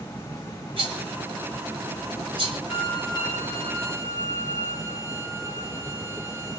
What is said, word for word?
(no speech)